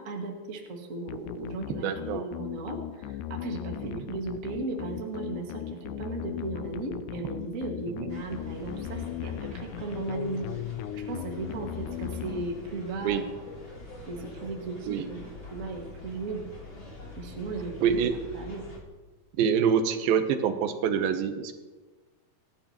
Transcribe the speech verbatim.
adapté, je pense, aux gens qui restent en, en Europe. Après, j'ai pas fait tous les autres pays, mais par exemple, moi j'ai ma soeur qui a fait pas mal de pays en Asie, et elle me disait euh, Vietnam, Thaïlande, tout ça, c'est à peu près comme en Malaisie. Donc, je pense que ça dépend en fait, quand c'est plus bas, oui. Et c'est plus exotique, oui. Le climat est plus humide. Mais sinon, les autres oui, pays, et, et au niveau de sécurité, tu en penses quoi de l'Asie?